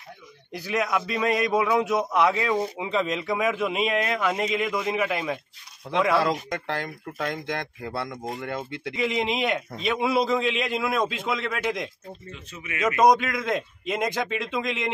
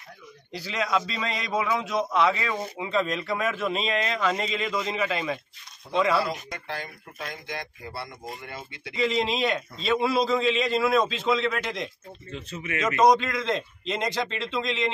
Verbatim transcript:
इसलिए अब भी मैं यही बोल रहा हूँ, जो आगे वो उनका वेलकम है, और जो नहीं आए हैं आने के लिए दो दिन का टाइम है। और हम टाइम टू टाइम बोल रहे हैं के लिए नहीं है, ये उन लोगों के लिए जिन्होंने ऑफिस खोल के बैठे थे, जो टॉप लीडर थे। ये नेक्सा पीड़ितों के लिए